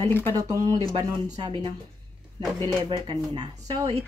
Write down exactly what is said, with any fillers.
Galing pa daw tong Lebanon, sabi ng nag-deliver kanina. So, ito